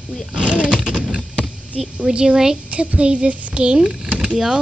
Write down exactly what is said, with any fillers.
We all like. Do, would you like to play this game? We all